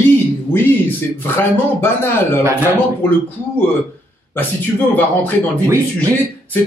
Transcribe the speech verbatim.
Oui, oui, c'est vraiment banal. Alors banal, vraiment, oui. Pour le coup, euh, bah, si tu veux, on va rentrer dans le vif oui, du sujet. Oui. C'est